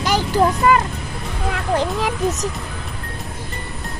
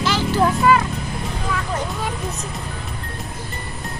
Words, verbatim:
Eh doser, ngelakuinnya di sini.